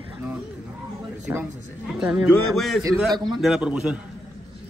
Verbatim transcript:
No, no, pero sí vamos a hacer. Yo voy a disfrutar de la promoción.